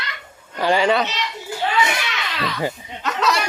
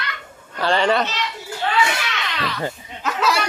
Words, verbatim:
อะไรนะ